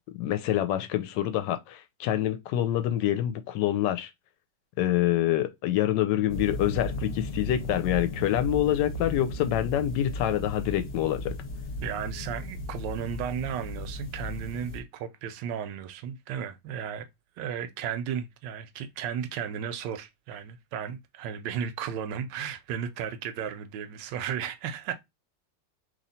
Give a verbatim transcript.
Mesela başka bir soru daha. Kendimi klonladım diyelim. Bu klonlar e, yarın öbür gün bir özellik isteyecekler mi? Yani kölem mi olacaklar yoksa benden bir tane daha direkt mi olacak? Yani sen klonundan ne anlıyorsun? Kendinin bir kopyasını anlıyorsun, değil mi? Yani e, kendin yani ki- kendi kendine sor. Yani ben hani benim klonum beni terk eder mi diye bir soru.